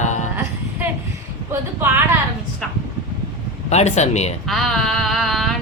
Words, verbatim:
இப்போ வந்து பாட ஆரம்பிச்சிட்டான். பாடு சாமி.